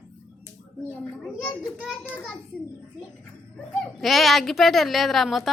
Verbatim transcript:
ఏ అగ్గిపేట లేదురా మొత్తం